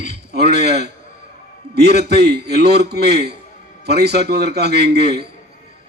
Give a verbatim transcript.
அவருடைய வீரத்தை எல்லோருக்குமே பறைசாற்றுவதற்காக இங்கு